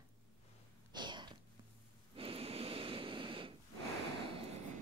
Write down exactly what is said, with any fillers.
Here.